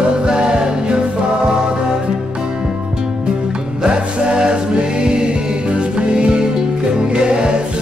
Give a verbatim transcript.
than your father. That's as mean as mean can get.